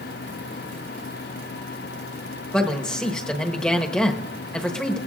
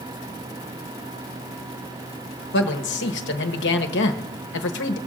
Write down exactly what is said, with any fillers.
Bubbling ceased and then began again, and for three